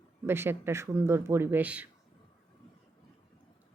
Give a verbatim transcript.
বেশ একটা সুন্দর পরিবেশ।